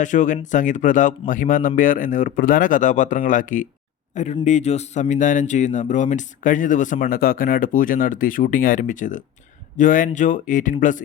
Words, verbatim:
അശോകൻ, സംഗീത് പ്രതാപ്, മഹിമ നമ്പ്യാർ എന്നിവർ പ്രധാന കഥാപാത്രങ്ങളാക്കി. അരുൺ ഡി ജോസ് സംവിധാനം ചെയ്യുന്ന ബ്രോമിൻസ് കഴിഞ്ഞ ദിവസമാണ് കാക്കനാട് പൂജ നടത്തി ഷൂട്ടിംഗ് ആരംഭിച്ചത്. ജോയാൻ ജോ എയ്റ്റീൻ പ്ലസ്